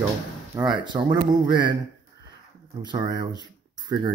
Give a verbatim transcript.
Go. All right, so I'm going to move in. I'm sorry, I was figuring